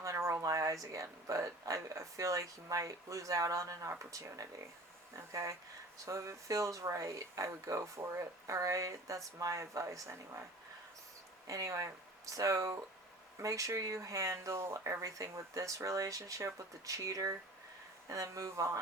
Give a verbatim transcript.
I'm gonna roll my eyes again, but I, I feel like you might lose out on an opportunity, okay? So if it feels right, I would go for it, alright? That's my advice anyway. Anyway, so make sure you handle everything with this relationship, with the cheater, and then move on.